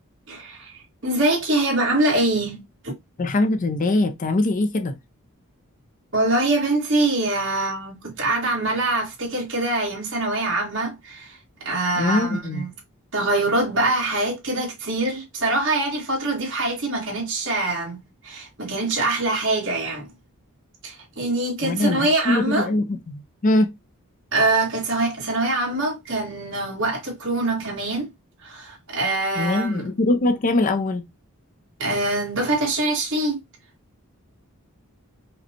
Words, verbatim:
ازيك يا هبة عاملة ايه؟ الحمد لله. بتعملي ايه كده؟ والله يا بنتي، آه، كنت قاعدة عمالة افتكر كده ايام ثانوية عامة. مم. آم، تغيرات بقى حياة كده كتير بصراحة، يعني الفترة دي في حياتي ما كانتش آه، ما كانتش احلى حاجة يعني. يعني كانت تمام، ثانوية احكي لي كده ايه عامة. اللي حصل. مم. آه، كانت ثانوية ثانوية عامة، كان وقت كورونا كمان. تمام، انت آم، دفعة كام الاول؟ آه، دفعة عشرين عشرين.